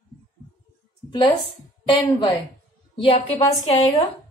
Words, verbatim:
plus ten Y, ये आपके पास क्या आएगा